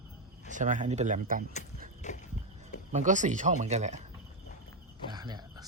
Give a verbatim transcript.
ใช่ไหมอันนี้เป็นแหลมตันมันก็สี่ช่องเหมือนกันแหละนะเนี่ย